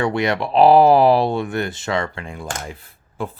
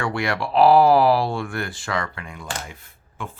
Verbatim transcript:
Here we have all of this sharpening life before